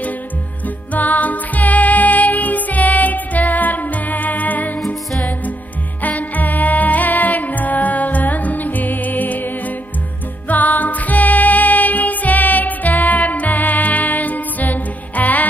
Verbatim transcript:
Want gij zijt der mensen en engelen Heer. Want gij zijt der mensen en